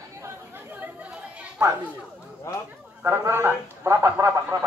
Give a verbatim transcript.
Sekarang sana, merapat, merapat, merapat.